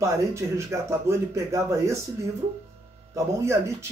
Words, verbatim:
parente resgatador, ele pegava esse livro, tá bom? E ali tinha